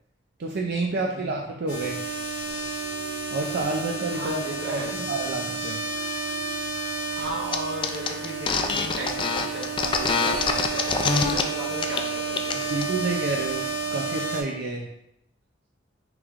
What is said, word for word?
तो फिर यहीं पे आपके लाख रुपए हो गए और साल भर का रिटर्न बारह लाख रुपए। बिल्कुल सही कह रहे हो, काफ़ी अच्छा आइडिया है।